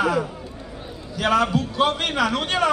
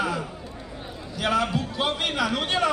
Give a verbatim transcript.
Dělá Bukovina, no dělá